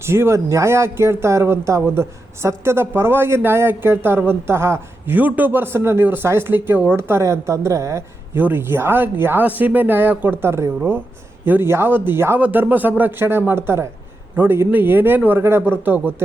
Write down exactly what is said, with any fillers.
ಜೀವ ನ್ಯಾಯ ಕೇಳ್ತಾ ಇರುವಂಥ, ಒಂದು ಸತ್ಯದ ಪರವಾಗಿ ನ್ಯಾಯ ಕೇಳ್ತಾ ಇರುವಂತಹ ಯೂಟ್ಯೂಬರ್ಸನ್ನು ಇವರು ಸಾಯಿಸಲಿಕ್ಕೆ ಹೊರಡ್ತಾರೆ ಅಂತಂದರೆ ಇವರು ಯಾವ ಯಾವ ಸೀಮೆ ನ್ಯಾಯ ಕೊಡ್ತಾರ್ರಿ ಇವರು? ಇವರು ಯಾವ್ದು ಯಾವ ಧರ್ಮ ಸಂರಕ್ಷಣೆ ಮಾಡ್ತಾರೆ ನೋಡಿ? ಇನ್ನು ಏನೇನು ಹೊರಗಡೆ ಬರುತ್ತೋ ಗೊತ್ತಿಲ್ಲ.